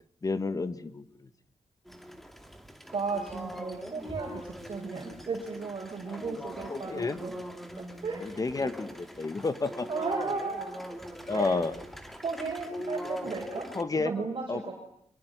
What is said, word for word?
면을 얹히고 그러지. 나 지금 포기하고 직전이야. 내 주변에서 무슨 소리가 예? 내기할 거 있겠다 이거. 어. 포기해? 포기해? 못 맞출 거.